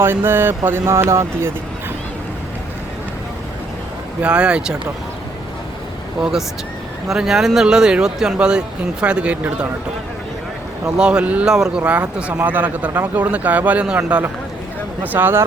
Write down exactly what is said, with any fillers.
ഇന്ന് പതിനാലാം തീയതി വ്യാഴാഴ്ച കേട്ടോ, ഓഗസ്റ്റ് എന്ന് പറഞ്ഞാൽ ഞാനിന്നുള്ളത് എഴുപത്തി ഒൻപത് കിങ് ഫഹദ് ഗേറ്റിൻ്റെ അടുത്താണ് കേട്ടോ. അള്ളാഹു എല്ലാവർക്കും റാഹത്തും സമാധാനമൊക്കെ തരട്ടെ. നമുക്ക് ഇവിടുന്ന് കഅബയിൽ ഒന്ന് കണ്ടാലോ. നമ്മൾ സാധാരണ